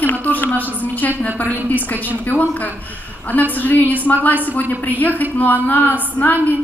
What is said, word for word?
Но тоже наша замечательная паралимпийская чемпионка. Она, к сожалению, не смогла сегодня приехать, но она с нами.